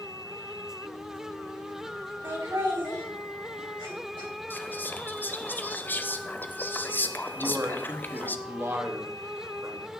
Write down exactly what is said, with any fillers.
You are a confused liar.